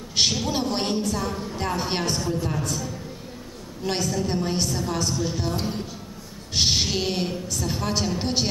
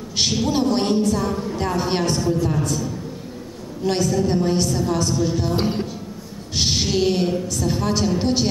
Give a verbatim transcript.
și bunăvoința de a fi ascultați. Noi suntem aici să vă ascultăm și să facem tot ce